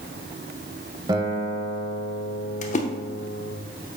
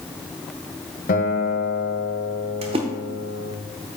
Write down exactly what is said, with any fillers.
(no speech)